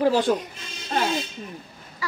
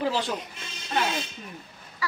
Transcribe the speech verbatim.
বসো।